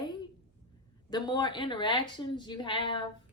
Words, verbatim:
The more interactions you have